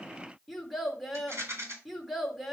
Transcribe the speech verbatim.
You go, girl. You go, girl.